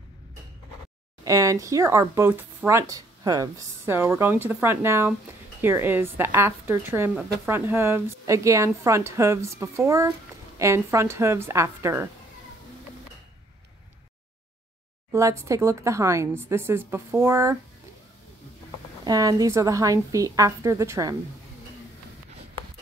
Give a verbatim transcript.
And here are both front hooves. So we're going to the front now. Here is the after trim of the front hooves. Again, front hooves before and front hooves after. Let's take a look at the hinds. This is before, and these are the hind feet after the trim.